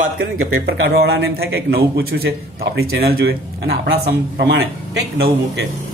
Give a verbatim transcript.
વાત કરીએ કે પેપર કાઢવાવાળાને એમ થાય કે કંઈક નવું પૂછ્યું છે તો આપણી ચેનલ જોઈએ અને આપણા પ્રમાણે કંઈક નવું મૂકે